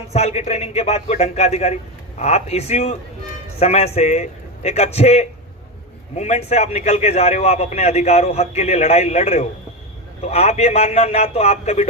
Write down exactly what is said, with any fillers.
साल की ट्रेनिंग के बाद कोई ढंग का अधिकारी, आप इसी समय से एक अच्छे मूवमेंट से आप निकल के जा रहे हो, आप अपने अधिकारों हक के लिए लड़ाई लड़ रहे हो, तो आप ये मानना ना तो आप कभी